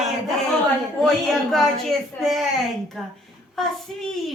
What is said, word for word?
Ой, яка чистенька, а свіжа.